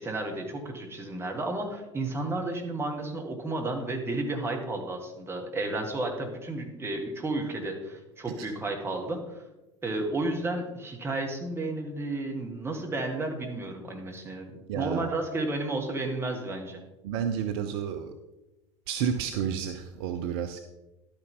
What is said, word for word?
senaryo değil, çok kötü çizimlerdi ama insanlar da şimdi mangasını okumadan ve deli bir hype aldı aslında. Evrensel, hatta bütün dü- e, çoğu ülkede çok büyük hype aldı. E, o yüzden hikayesi mi beğenildi, nasıl beğendiler bilmiyorum animesini. Normal Ya rastgele bir anime olsa beğenilmezdi bence. bence biraz o sürü psikolojisi oldu biraz.